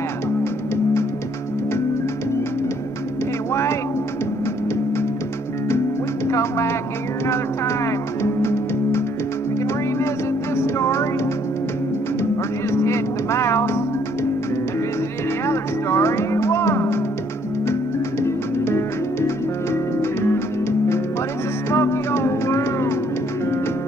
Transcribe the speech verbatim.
Anyway, we can come back here another time. We can revisit this story, or just hit the mouse and visit any other story you want. But it's a smoky old room.